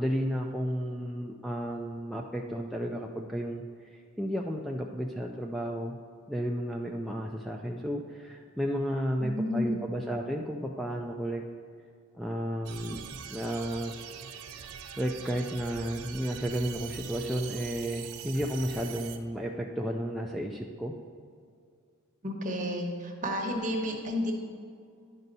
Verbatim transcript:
Dali na akong, um, maapektuhan talaga kapagka yung hindi ako matanggap agad sa trabaho dahil nga may umaasa sa'kin. So, may mga maipapayo ka Hmm. ba sa'kin kung papaano ko like, um, na like kahit na nasa gano'n akong sitwasyon, eh, hindi ako masyadong maapektuhan ng nasa isip ko? Okey. Ah, hindi bi hindi